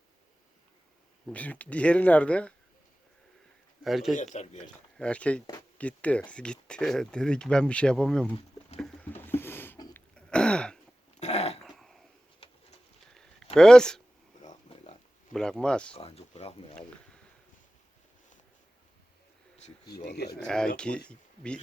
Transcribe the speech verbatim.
Bizimki diğeri nerede? Erkek erkek gitti. Gitti. Dedi ki ben bir şey yapamıyorum. Kız. Bırakmıyor lan. Bırakmaz. Kancık bırakmıyor abi. sekiz vallahi. Belki bir